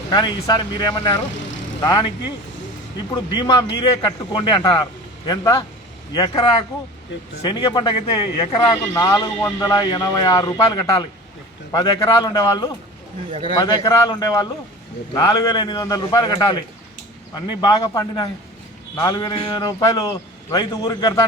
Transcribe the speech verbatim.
కానీ ఈసారి మీరేమన్నారు, దానికి ఇప్పుడు బీమా మీరే కట్టుకోండి అంటున్నారు. ఎంత? ఎకరాకు శనగ పంటకైతే ఎకరాకు నాలుగు వందల ఎనభై ఆరు రూపాయలు కట్టాలి. పది ఎకరాలు ఉండేవాళ్ళు పది ఎకరాలు ఉండేవాళ్ళు నాలుగు వేల ఎనిమిది వందల రూపాయలు కట్టాలి. అన్నీ బాగా పండినాయి. నాలుగు వేల ఎనిమిది వందల రూపాయలు రైతు ఊరికి కడతాను.